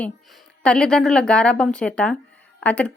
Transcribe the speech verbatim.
తల్లిదండ్రుల గారాబం చేత అతడి